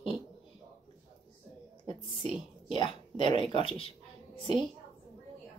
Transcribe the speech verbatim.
Let's see. Yeah, there I got it. See?